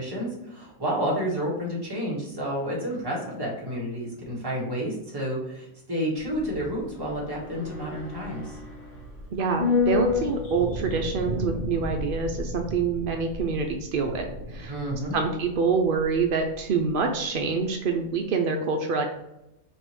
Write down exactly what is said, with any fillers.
while others are open to change. So it's impressive that communities can find ways to stay true to their roots while adapting to modern times. Yeah, balancing old traditions with new ideas is something many communities deal with. Hmm. Some people worry that too much change could weaken their cultural